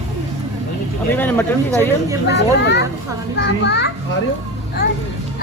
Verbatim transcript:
अभी मैंने मटन भी खाई है, बहुत मजा खा रहे हो।